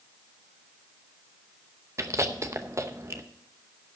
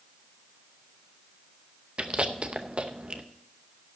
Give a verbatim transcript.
(no speech)